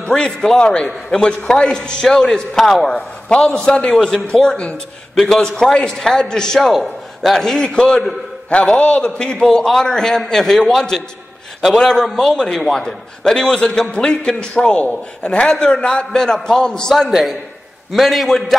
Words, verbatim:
brief glory in which Christ showed His power. Palm Sunday was important because Christ had to show that He could have all the people honor Him if He wanted, at whatever moment He wanted, that He was in complete control. And had there not been a Palm Sunday, many would die.